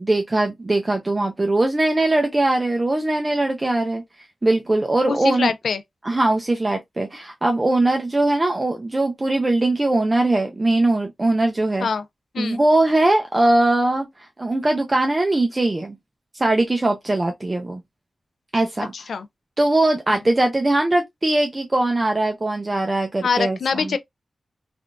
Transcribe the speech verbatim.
देखा देखा तो वहां पे रोज नए नए लड़के आ रहे हैं, रोज नए नए लड़के आ रहे हैं। बिल्कुल। और उसी ओन फ्लैट पे? हाँ, उसी फ्लैट पे। अब ओनर जो है ना, ओ, जो पूरी बिल्डिंग की ओनर है, मेन ओनर जो है, हाँ। हम्म। वो है आ, उनका दुकान है ना नीचे ही है, साड़ी की शॉप चलाती है वो, ऐसा। अच्छा। तो वो आते जाते ध्यान रखती है कि कौन आ रहा है कौन जा रहा है हाँ, करके, रखना ऐसा। भी चाहिए।